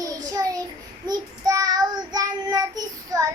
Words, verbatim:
Sharif Miftahul Jannati